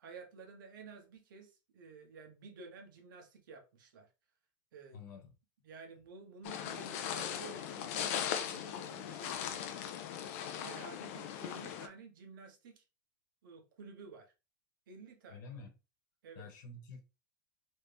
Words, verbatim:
hayatlarında en az bir kez e, yani bir dönem jimnastik yapmışlar. E, Anladım. Yani bu bunu elli tane jimnastik e, kulübü var. elli tane. Öyle mi? Evet. Ya şimdi Türk